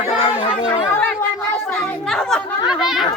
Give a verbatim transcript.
হবে